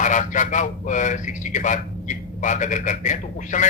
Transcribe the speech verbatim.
महाराष्ट्र का सिक्सटी के बाद की बात अगर करते हैं तो उस समय